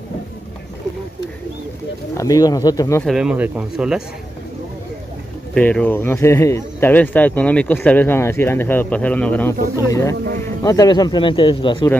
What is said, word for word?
Amigos, nosotros no sabemos de consolas, pero no sé, tal vez está económicos, tal vez van a decir han dejado pasar una gran oportunidad, no, tal vez simplemente es basura.